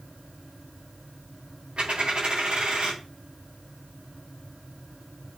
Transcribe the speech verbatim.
(no speech)